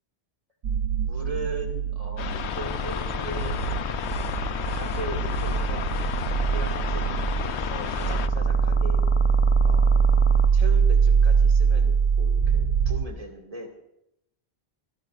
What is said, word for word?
물은 어, 보통 대부분들은 자주 드시는 것 같아요. 그래서 자작자작하게 어, 채울 때쯤까지 쓰면 오- 그 부으면 되는데